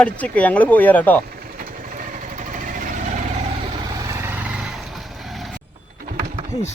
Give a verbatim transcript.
അടിച്ചിക്ക് ഞങ്ങൾ പോയി തരാം കേട്ടോ.